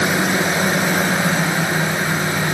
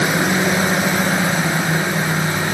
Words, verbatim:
(no speech)